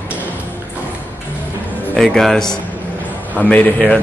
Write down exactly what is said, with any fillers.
Hey guys, I made it here.